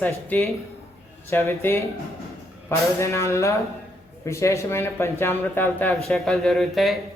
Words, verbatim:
షష్ఠి చవితి పర్వదినాల్లో విశేషమైన పంచామృతాలతో అభిషేకాలు జరుగుతాయి.